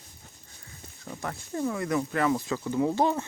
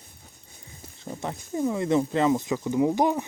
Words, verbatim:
Що так, і ми йдемо прямо з Чоку до Молдови.